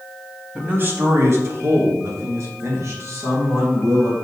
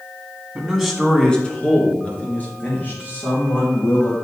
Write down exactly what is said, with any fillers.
But no story is told, nothing is finished. Someone will